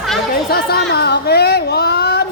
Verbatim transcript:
Huwag kayo sasama, okay? One.